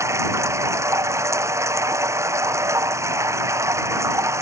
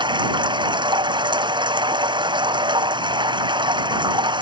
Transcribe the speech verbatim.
(no speech)